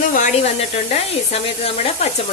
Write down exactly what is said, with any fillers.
വാടി വന്നിട്ടുണ്ട്. ഈ സമയത്ത് നമ്മുടെ പച്ചമുളക്